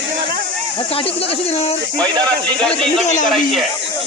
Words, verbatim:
मैदानाची गर्दी कमी करायची आहे.